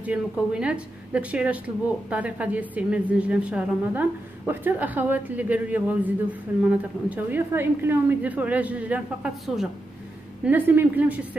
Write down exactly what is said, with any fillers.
ديال المكونات. داكشي علاش طلبوا الطريقه ديال استعمال الزنجله في شهر رمضان. وحتى الاخوات اللي قالوا لي بغاو يزيدوا في المناطق الانثويه فيمكن لهم يضيفوا على الزنجله فقط الصوجه. الناس اللي ما يمكنلهمش